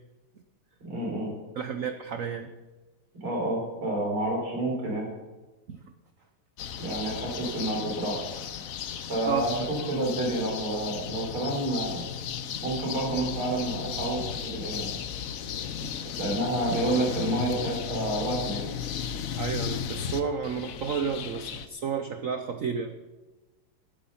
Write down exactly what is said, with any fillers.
امم سلاحف اللي هي البحرية. اه اه آه، معرفش ممكن يعني، يعني حاسس انها بتضاعف، اه فشوف كده الدنيا لو لو تمام. ممكن برضه نتعلم أحاول لأنها بيقول لك المية بتاعتها رملي. ايوه في الصور انا رحتها دلوقتي، بس في الصور شكلها خطير يعني.